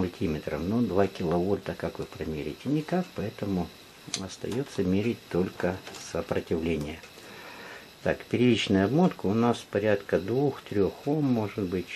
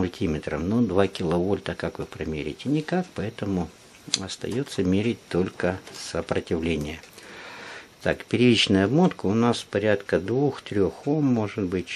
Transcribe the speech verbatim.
мультиметром, но два киловольта как вы промерите? Никак, поэтому остается мерить только сопротивление. Так, первичная обмотка у нас порядка двух-трёх Ом, может быть